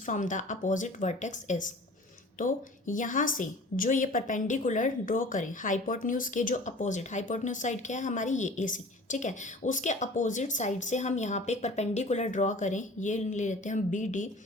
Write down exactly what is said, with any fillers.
From the opposite vertex is. तो यहाँ से जो ये परपेंडिकुलर ड्रॉ करें हाइपोटेन्यूज के जो अपोजिट, हाइपोटेन्यूज साइड क्या है हमारी ये ए सी, ठीक है, उसके अपोजिट साइड से हम यहाँ पे एक परपेंडिकुलर ड्रॉ करें, ये ले लेते हैं हम बी डी